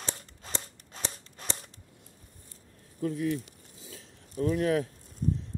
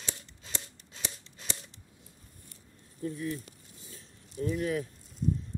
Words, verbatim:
Kurki ogólnie